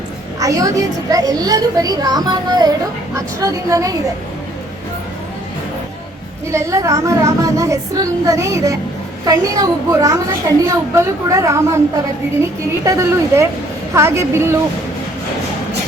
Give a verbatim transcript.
ಅಯೋಧ್ಯೆ ಚಿತ್ರ ಎಲ್ಲದೂ ಬರೀ ರಾಮ ಅನ್ನೋ ಎರಡು ಅಕ್ಷರದಿಂದನೇ ಇದೆ. ಇಲ್ಲೆಲ್ಲ ರಾಮ ರಾಮ ಅನ್ನೋ ಹೆಸರಿಂದನೇ ಇದೆ. ಕಣ್ಣಿನ ಉಬ್ಬು, ರಾಮನ ಕಣ್ಣಿನ ಉಬ್ಬಲ್ಲೂ ಕೂಡ ರಾಮ ಅಂತ ಬರ್ತಿದ್ದೀನಿ. ಕಿರೀಟದಲ್ಲೂ ಇದೆ, ಹಾಗೆ ಬಿಲ್ಲು,